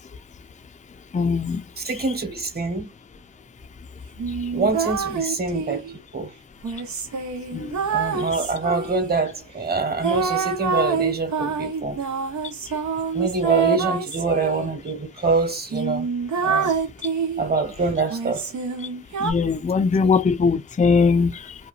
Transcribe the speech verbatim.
Mm. Seeking to be seen, wanting to be seen by people. Where Um, I- sailors I've outgrown sleep, that, uh, and also there seeking I validation from find people. the songs Maybe that validation I to do what I want to sing do because you know in uh, the I've deep. outgrown that Where stuff. soon you'll Yeah, wondering what people would think.